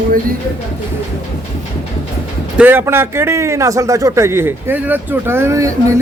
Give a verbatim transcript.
ਤੇ ਆਪਣਾ ਕਿਹੜੀ ਨਸਲ ਦਾ ਝੋਟਾ ਜੀ ਇਹ? ਇਹ ਜਿਹੜਾ ਝੋਟਾ ਹੈ ਨੀਲੀ